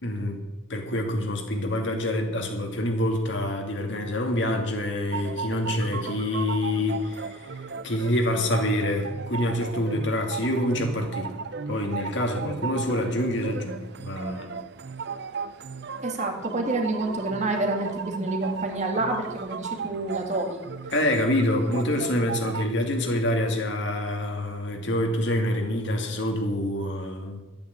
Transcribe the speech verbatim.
Mhmm, per cui ecco mi sono spinto poi a viaggiare da solo, perché ogni volta devi organizzare un viaggio e chi non c'è, chi chi ti deve far sapere. Quindi a un certo punto ho detto: "Ragazzi, io comincio a partire". Poi nel caso qualcuno si vuole aggiungere, si aggiunge, ma Esatto, poi ti rendi conto che non hai veramente bisogno di compagnia là perché come dici tu la trovi. eh, capito? Molte persone pensano che il viaggio in solitaria sia che tipo che tu sei un eremita e sei solo tu